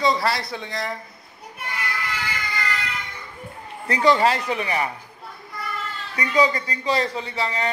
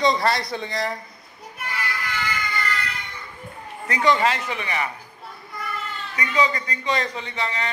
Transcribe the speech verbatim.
Tinko hi சொல்லுங்க. Tinko hi சொல்லுங்க. Tinko க்கு Tinko சொல்லி தாங்க.